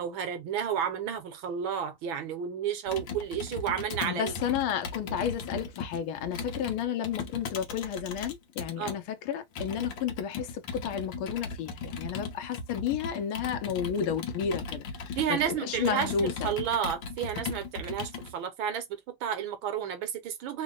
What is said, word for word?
وهردناها وعملناها في الخلاط يعني والنشا وكل إشي وعملنا على بس ال أنا كنت عايزة أسألِك في حاجة، أنا فاكرة إن أنا لمّا كنت باكلها زمان، يعني أنا آه. فاكرة إن أنا كنت باحس بقطع المكرونة فيها، يعني أنا بابقى حاسة بيها إنها موجودة وكبيرة كده، فيها ما ناس ما بتبقاش بتعملهاش في مهروسة. الخلاط، فيها ناس ما بتعملهاش في الخلاط، فيها ناس بتحطها المكرونة بس تسلقها